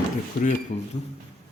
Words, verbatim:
Kuru yapıldı.